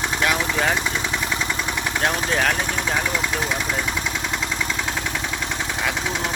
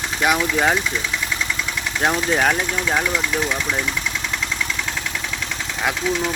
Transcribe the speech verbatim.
ત્યાં સુધી હાલશે, જ્યાં સુધી હાલે ત્યાં સુધી હાલવા જ દેવું આપણે, હાંકવું ન